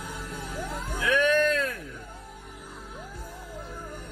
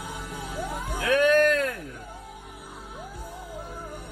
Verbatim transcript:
Hey!